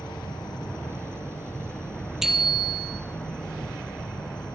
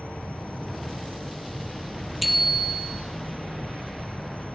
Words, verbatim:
(no speech)